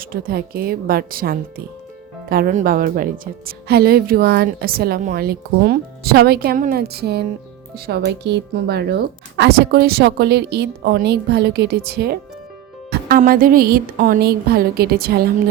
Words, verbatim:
কষ্ট থাকে বাট শান্তি, কারণ বাবার বাড়ি যাচ্ছে। হ্যালো এভরিওয়ান, আসসালামু আলাইকুম। সবাই কেমন আছেন? সবাইকে ঈদ মোবারক। আশা করি সকলের ঈদ অনেক ভালো কেটেছে। আমাদেরও ঈদ অনেক ভালো কেটেছে আলহামদুলিল্লাহ।